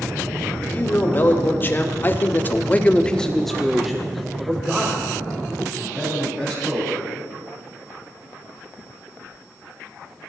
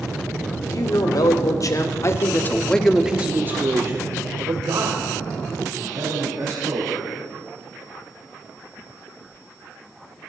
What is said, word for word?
You know, MelonChamp, I think that's a regular piece of inspiration of a god. This has been the best coworker.